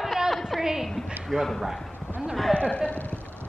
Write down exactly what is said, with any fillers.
Get out of the train. You're on the rack. I'm the rack.